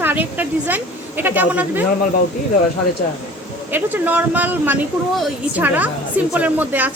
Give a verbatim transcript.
আর একটা ডিজাইন, এটা কেমন আসবে? নরমাল বাউটি সাড়ে চার। এটা হচ্ছে নরমাল মানে কোনো ই ছাড়া সিম্পলের মধ্যে